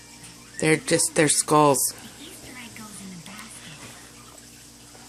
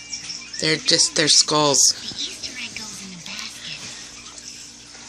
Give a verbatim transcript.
They're just, they're skulls.